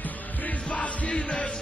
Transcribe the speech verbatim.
Please,